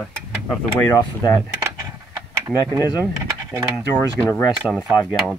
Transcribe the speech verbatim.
of the weight off of that mechanism, and then the door is going to rest on the five gallon